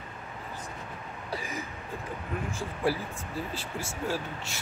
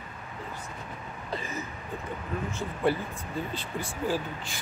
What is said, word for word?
Я там лежу, что в больнице, мне вещи при себе идут.